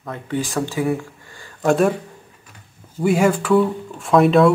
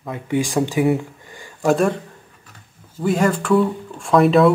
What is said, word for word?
might be something other. We have to find out